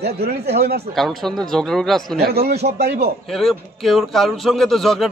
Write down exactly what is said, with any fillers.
কারোর সঙ্গে ঝগড়া আসলো না, সব পারিব কেউ কারোর সঙ্গে তো ঝগড়া